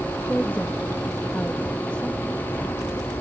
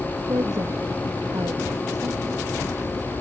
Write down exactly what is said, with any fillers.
Sehr gerne. Also,